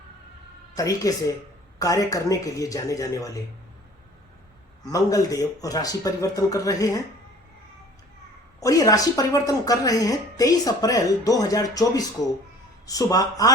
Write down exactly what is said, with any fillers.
तरीके से कार्य करने के लिए जाने जाने वाले मंगल देव राशि परिवर्तन कर रहे हैं और ये राशि परिवर्तन कर रहे हैं तेईस अप्रैल दो हज़ार चौबीस को सुबह आठ